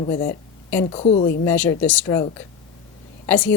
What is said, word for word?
with it and coolly measured the stroke. As he